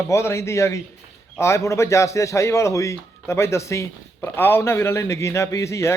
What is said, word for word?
ਬਹੁਤ ਰਹਿੰਦੀ ਹੈਗੀ। ਆਹ ਫੋਨ ਬਾਈ ਜਰਸੀ ਦਾ ਸ਼ਾਹੀਵਾਲ ਹੋਈ ਤਾਂ ਬਾਈ ਦੱਸੀ। ਪਰ ਆ ਉਹਨਾਂ ਵੀਰਾਂ ਲਈ ਨਗੀਨਾ ਪੀਸ ਹੀ ਹੈ